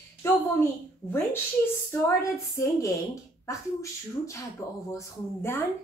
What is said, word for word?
دومی when she started singing وقتی اون شروع کرد به آواز خوندن